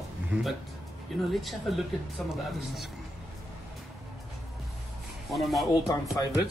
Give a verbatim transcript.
Mm-hmm. But, you know, let's have a look at some of the other stuff. One of my all-time favorites.